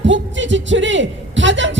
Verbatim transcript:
복지 지출이 가장